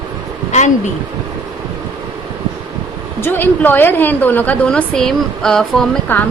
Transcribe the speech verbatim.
And B. जो employer हैं इन दोनों का, दोनों सेम फर्म में काम